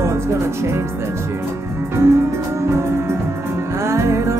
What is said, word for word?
Oh, it's gonna change that tune. I don't